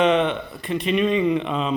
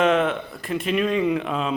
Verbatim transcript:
Uh, continuing um,